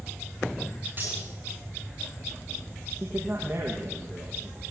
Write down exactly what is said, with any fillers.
He could not marry this girl.